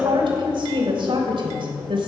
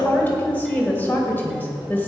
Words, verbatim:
hard to conceive that Socrates, the